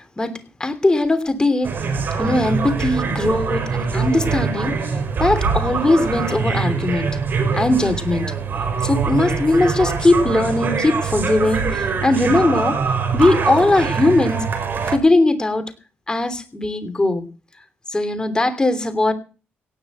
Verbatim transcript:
But at the end of the day, you know, empathy, growth, and understanding that always wins over argument and judgment. So we must we must just keep learning, keep forgiving, and remember, we all are humans figuring it out as we go. So you know that is what